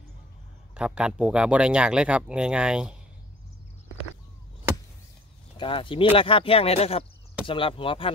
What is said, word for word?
ครับการปลูกก็บ่ได้ยากเลยครับง่ายๆก็ที่มีราคาแพงเลยนะครับสำหรับหัวพันธุ์